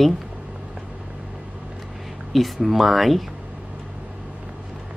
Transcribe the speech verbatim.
is my